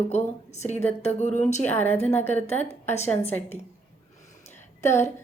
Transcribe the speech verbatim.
लोक श्री दत्तगुरूंची आराधना करतात अशांसाठी. तर